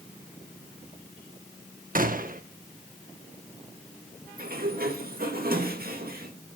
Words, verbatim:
(no speech)